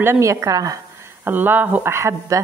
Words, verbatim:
لم يكره الله أحبه